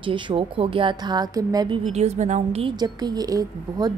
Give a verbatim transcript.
मुझे शौक हो गया था कि मैं भी वीडियोस बनाऊंगी, जबकि ये एक बहुत